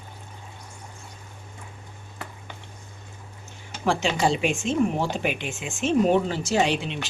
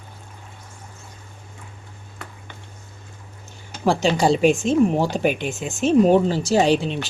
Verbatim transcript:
మొత్తం కలిపేసి మూత పెట్టేసేసి మూడు నుంచి ఐదు నిమిషాలు